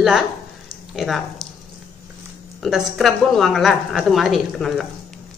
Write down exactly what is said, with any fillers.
நல்லா இதா அந்த ஸ்க்ரப்னு வாங்கல அது மாதிரி இருக்கு நல்லா